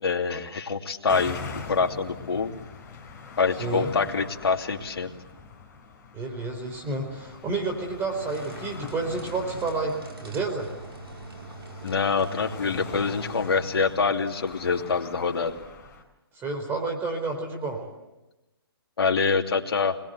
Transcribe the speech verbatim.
é, reconquistar aí o coração do povo, para a gente Sim. voltar a acreditar cem por cento. Beleza, isso mesmo. Ô, amigo, eu tenho que dar uma saída aqui, depois a gente volta a se falar aí, beleza? Não, tranquilo, depois a gente conversa e atualiza sobre os resultados da rodada. Falou então, amigão, tudo de bom. Valeu, tchau, tchau.